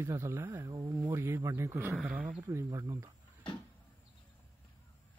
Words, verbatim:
थल्लै ओह् मोरियै गी बड़ने दी कोशिश करा दा पर नहीं बड़न होंदा।